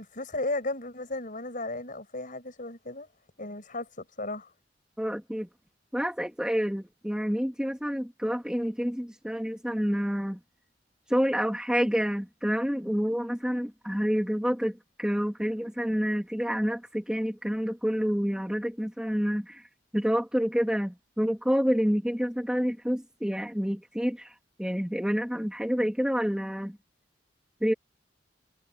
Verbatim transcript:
الفلوس هلاقيها جنبي مثلا لو انا زعلانه او في أي حاجه شبه كده. يعني مش حاسه بصراحه. اه اكيد. وانا اسالك سؤال، يعني انتي مثلا توافقي انك انتي تشتغلي مثلا آه، شغل او حاجه تمام، وهو مثلا هيضغطك وخليكي مثلا تيجي على نفسك يعني الكلام ده كله، ويعرضك مثلا لتوتر وكده، بمقابل انك انتي مثلا تاخدي فلوس يعني كتير، يعني هتقبلي مثلا حاجه زي كده ولا؟